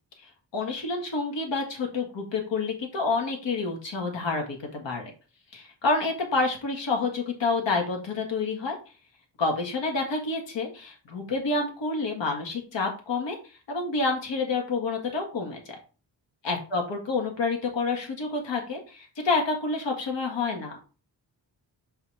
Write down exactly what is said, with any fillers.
অনুশীলন সঙ্গী বা ছোট গ্রুপে করলে কিন্তু অনেকেরই উৎসাহ ধারাবাহিকতা বাড়ে, কারণ এতে পারস্পরিক সহযোগিতা ও দায়বদ্ধতা তৈরি হয়। গবেষণায় দেখা গিয়েছে, গ্রুপে ব্যায়াম করলে মানসিক চাপ কমে এবং ব্যায়াম ছেড়ে দেওয়ার প্রবণতাটাও কমে যায়। একে অপরকে অনুপ্রাণিত করার সুযোগও থাকে, যেটা একা করলে সবসময় হয় না।